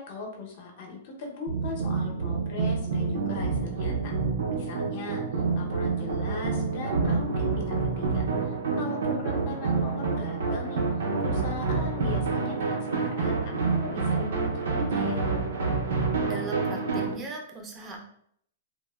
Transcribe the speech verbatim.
kalau perusahaan itu terbuka soal progres dan juga hasil nyata. Misalnya, laporan jelas dan audit pihak ketiga. Kalau pelanggaran nomor gagal nih, perusahaan biasanya transparan atau bisa dihukum aja ya. Dalam praktiknya, perusahaan